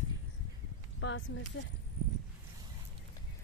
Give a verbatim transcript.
पास में से।